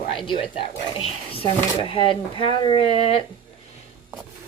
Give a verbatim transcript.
I do it that way. So I'm going to go ahead and powder it.